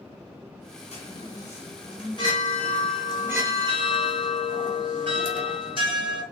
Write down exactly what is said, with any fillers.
(no speech)